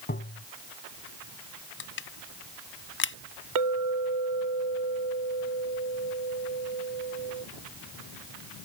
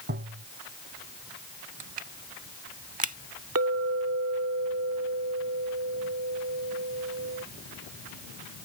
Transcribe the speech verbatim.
(no speech)